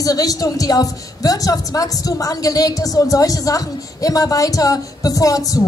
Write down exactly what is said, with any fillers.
diese Richtung, die auf Wirtschaftswachstum angelegt ist und solche Sachen immer weiter bevorzugt.